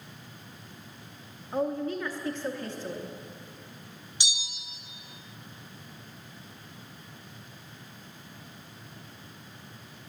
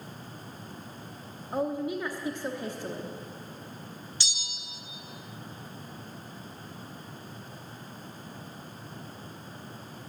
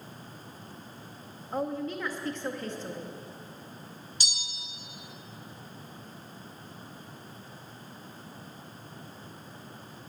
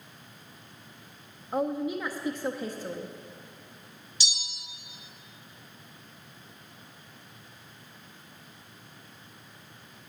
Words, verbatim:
Oh, you need not speak so hastily.